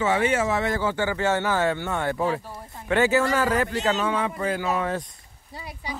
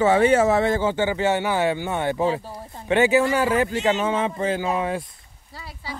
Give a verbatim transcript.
todavía va a ver cómo te arrepienta de nada, nada de pobre. Pero es que es una réplica nomás, pues no es... No es exacto.